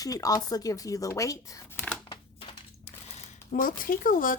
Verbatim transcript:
sheet also gives you the weight. We'll take a look